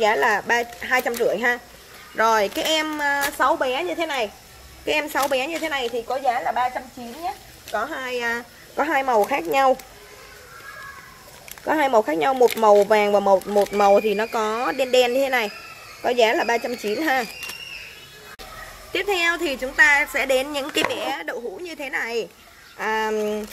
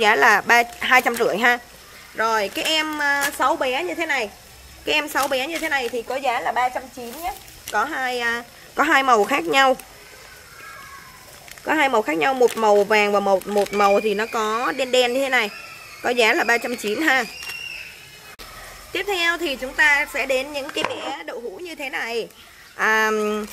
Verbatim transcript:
giá là hai trăm rưỡi ha. Rồi cái em sáu bé như thế này, cái em sáu bé như thế này thì có giá là ba trăm chín mươi nhé. Có hai có hai màu khác nhau. Có hai màu khác nhau, một màu vàng và một một màu thì nó có đen đen như thế này. Có giá là ba trăm chín mươi ha. Tiếp theo thì chúng ta sẽ đến những cái bé đậu hũ như thế này. À,